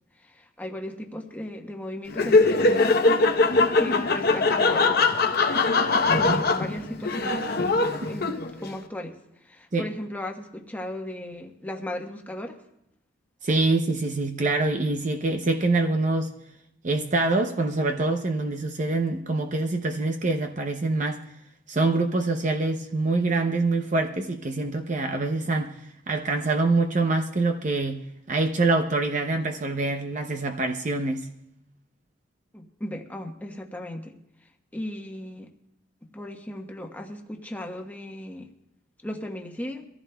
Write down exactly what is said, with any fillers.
Hay varios tipos de, de movimientos. Varias situaciones como actuales. Sí. Por ejemplo, ¿has escuchado de las madres buscadoras? Sí, sí, sí, sí, claro. Y sí que sé que en algunos estados, cuando sobre todo en donde suceden como que esas situaciones que desaparecen más, son grupos sociales muy grandes, muy fuertes y que siento que a veces han alcanzado mucho más que lo que ha hecho la autoridad en resolver las desapariciones. Oh, exactamente. Y, por ejemplo, ¿has escuchado de los feminicidios?